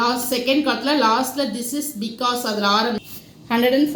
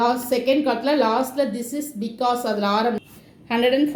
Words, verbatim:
last second காலத்தில் லாஸ்ட்டில் this is because அதில் ஆரம்பி ஹண்ட்ரட் அண்ட்